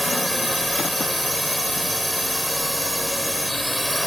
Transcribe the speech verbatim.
(no speech)